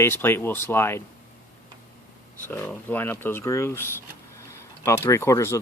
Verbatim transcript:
base plate will slide. So line up those grooves, about three quarters of